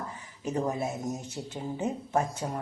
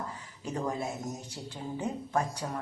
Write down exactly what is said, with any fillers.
ഇതുപോലെ അരിഞ്ഞ് വെച്ചിട്ടുണ്ട്. പച്ചമുളക്